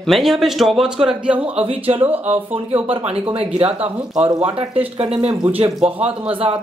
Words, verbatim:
मैं यहाँ पे स्टॉप वॉच को रख दिया हूँ। अभी चलो फोन के ऊपर पानी को मैं गिराता हूँ और वाटर टेस्ट करने में मुझे बहुत मजा आता है।